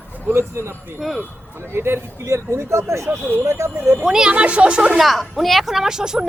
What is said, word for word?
বলেছিলেন আপনি মানে এটা কি ক্লিয়ার উনি তো আপনার শ্বশুর উনাকে আপনি উনি আমার শ্বশুর না উনি এখন আমার শ্বশুর